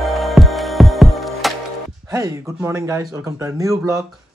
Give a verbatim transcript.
Hey, good morning guys, welcome to a new vlog.